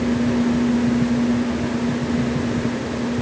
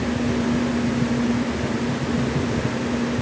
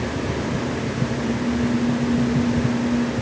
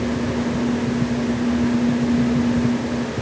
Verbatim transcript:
(no speech)